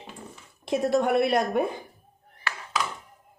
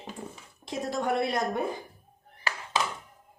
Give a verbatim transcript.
খেতে তো ভালোই লাগবে।